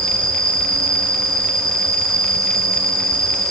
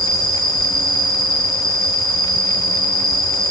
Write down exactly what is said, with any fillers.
(no speech)